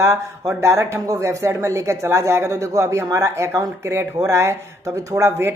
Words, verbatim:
और डायरेक्ट हमको वेबसाइट में लेकर चला जाएगा। तो देखो अभी हमारा अकाउंट क्रिएट हो रहा है, तो अभी थोड़ा वेट